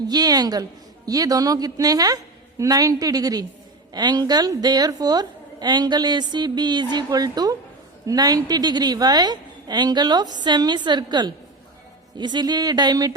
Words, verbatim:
ये एंगल, ये दोनों कितने हैं ninety degree. Angle therefore angle A C B is equal to ninety degree. Y? Angle of semi circle, इसीलिए ये डायमीटर